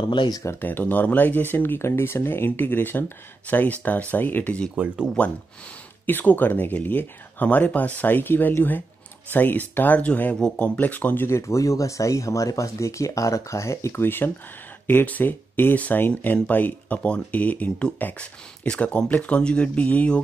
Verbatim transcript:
Normalise करते हैं। तो नॉर्मलाइजेशन की कंडीशन है integration Sai star Sai it is equal to one. इसको करने के लिए हमारे पास साई की वैल्यू है, साई स्टार जो है वो कॉम्प्लेक्स कॉन्जुगेट वही होगा। साई हमारे पास देखिए आ रखा है इक्वेशन एट से ए साइन एन पाई अपॉन ए इंटू एक्स, इसका कॉम्प्लेक्स कॉन्जुगेट भी यही होगा।